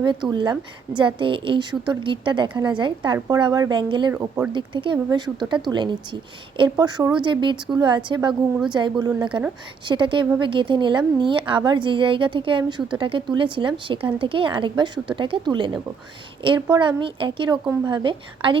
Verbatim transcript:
এভাবে তুললাম যাতে এই সুতোর গিঁটটা দেখা না যায়। তারপর আবার ব্যাঙ্গেলের ওপর দিক থেকে এভাবে সুতোটা তুলে নিচ্ছি। এরপর সরু যে বিটসগুলো আছে বা ঘুঙরু যাই বলুন না কেন সেটাকে এভাবে গেঁথে নিলাম। নিয়ে আবার যে জায়গা থেকে আমি সুতোটাকে তুলেছিলাম সেখান থেকে আরেকবার সুতোটাকে তুলে নেব। এরপর আমি একই রকমভাবে আর